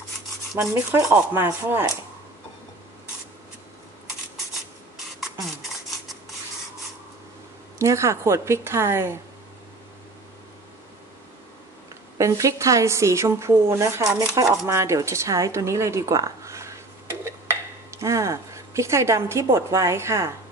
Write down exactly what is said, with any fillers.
มันไม่ค่อยออกมาเท่าไหร่เนี่ยค่ะขวดพริกไทยเป็นพริกไทยสีชมพูนะคะไม่ค่อยออกมาเดี๋ยวจะใช้ตัวนี้เลยดีกว่าอ่าพริกไทยดำที่บดไว้ค่ะ